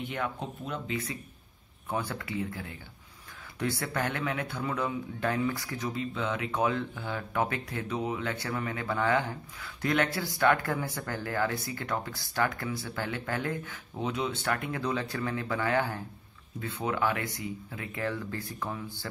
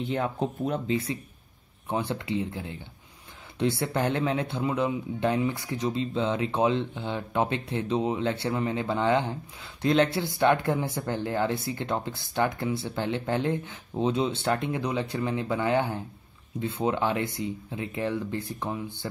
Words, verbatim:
ये आपको पूरा बेसिक कॉन्सेप्ट क्लियर करेगा। तो इससे पहले मैंने थर्मोडायनेमिक्स के जो भी रिकॉल टॉपिक थे दो लेक्चर में मैंने बनाया है। तो ये लेक्चर स्टार्ट करने से पहले, आरएसी के टॉपिक स्टार्ट करने से पहले पहले वो जो स्टार्टिंग के दो लेक्चर मैंने बनाया है before RAC, recall the basic concept